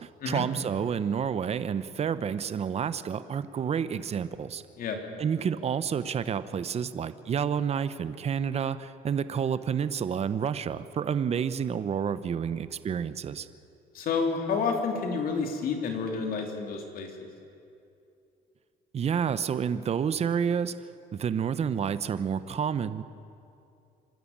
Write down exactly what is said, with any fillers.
Mhm. Tromso in Norway and Fairbanks in Alaska are great examples. Yeah. And you can also check out places like Yellowknife in Canada and the Kola Peninsula in Russia for amazing aurora viewing experiences. So, how often can you really see the northern lights in those places? Yeah, so in those areas, the northern lights are more common